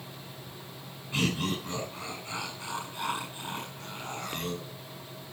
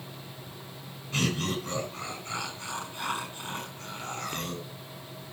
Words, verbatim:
(no speech)